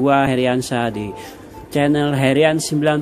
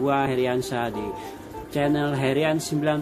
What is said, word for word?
Gua Heriansyah di channel Herian sembilan